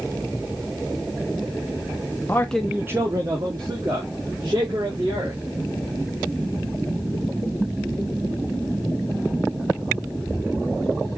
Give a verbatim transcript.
Hearken, you children of Umsuka, shaker of the earth.